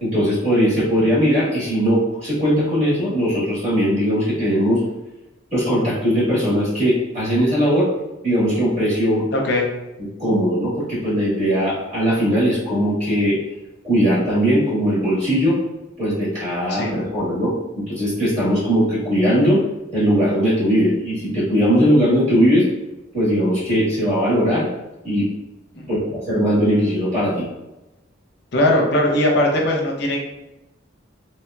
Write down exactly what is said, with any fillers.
Entonces podría, se podría mirar y si no se cuenta con eso, nosotros también digamos que tenemos los contactos de personas que hacen esa labor, digamos que a un precio cómodo, ¿no? Porque pues la idea a la final es como que cuidar también como el bolsillo pues de cada Sí. persona, ¿no? Entonces te estamos como que cuidando el lugar donde tú vives y si te cuidamos el lugar donde tú vives, pues digamos que se va a valorar y pues va a ser más beneficioso para ti. Claro, claro. Y aparte, pues no tienen